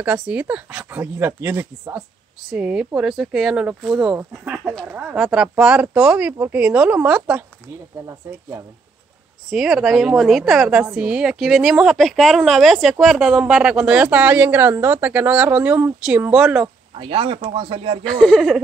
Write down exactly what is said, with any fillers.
la casita. Ahí la tiene quizás. Sí, por eso es que ella no lo pudo atrapar Toby, porque si no lo mata. Mira, está la sequía, ¿ves? Sí, verdad, bien bonita, ¿verdad? Sí, aquí venimos a pescar una vez, ¿se acuerda, don Barra? Cuando ya estaba bien grandota, que no agarró ni un chimbolo. Allá me pongo a salir yo.